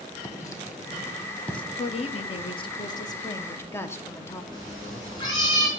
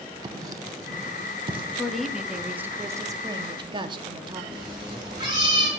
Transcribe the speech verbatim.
Toward evening they reached a crystal spring which gushed from the top of it.